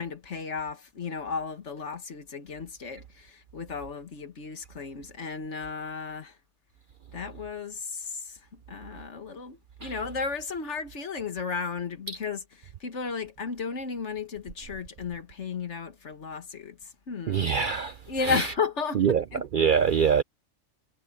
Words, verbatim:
to pay off, you know, all of the lawsuits against it with all of the abuse claims. And uh, that was uh, a little, you know, there were some hard feelings around, because people are like, I'm donating money to the church and they're paying it out for lawsuits. Hmm. Yeah. You know? yeah, yeah, yeah.